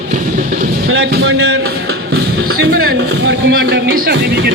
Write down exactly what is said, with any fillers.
Flag Commander Simran or Commander Nisha Devi.